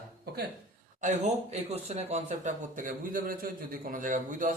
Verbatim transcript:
Okay, I hope এই কোশ্চেনের কনসেপ্টটা প্রত্যেকে বুঝতে পেরেছো। যদি কোনো জায়গায় বুঝতে